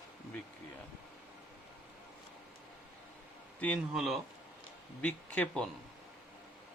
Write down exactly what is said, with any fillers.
বিক্রিয়া। তিন হলো বিক্ষেপণ।